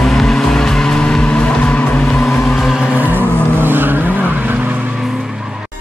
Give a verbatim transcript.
(no speech)